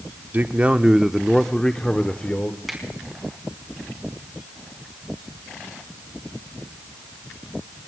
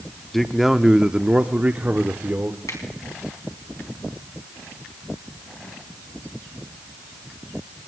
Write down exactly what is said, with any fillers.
Duke now knew that the North would recover the field.